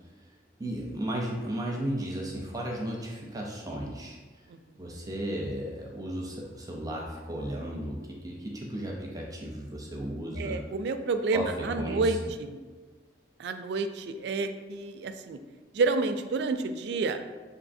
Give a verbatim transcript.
E mas mas me diz, assim, fora as notificações, você usa o ce o celular, fica olhando, que que que tipo de aplicativos você É, usa? o meu Qual problema a à frequência? noite à noite é que, assim, geralmente durante o dia